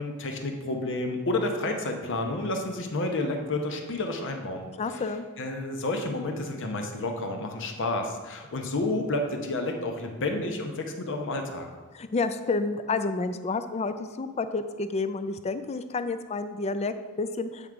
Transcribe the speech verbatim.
Technikproblemen oder der Freizeitplanung lassen sich neue Dialektwörter spielerisch einbauen. Klasse. Äh, solche Momente sind ja meist locker und machen Spaß. Und so bleibt der Dialekt auch lebendig und wächst mit eurem Alltag. Ja, stimmt. Also Mensch, du hast mir heute super Tipps gegeben und ich denke, ich kann jetzt meinen Dialekt ein bisschen